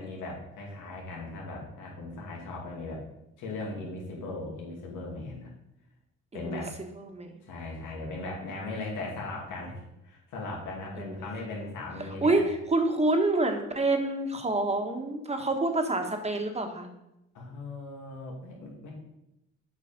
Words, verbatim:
มีแบบคล้ายๆกันถ้าแบบถ้าคุณฝ้ายชอบมันมีแบบชื่อเรื่อง Invisible Invisible Man นะเป็นแบบ Invisible Man ใช่ใช่จะเป็นแบบแนวนี้เลยแต่สลับกันสลับกันนะเป็นเขาไม่เป็นสามีอุ้ยคุ้นๆเหมือนเป็นของเขาพูดภาษาสเปนหรือเปล่าคะเออไม่ไม่